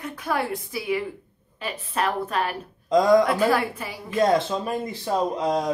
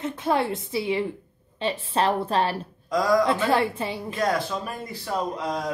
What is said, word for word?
clothes do you sell then? Uh, a clothing? Yeah, so I mainly sell... Uh,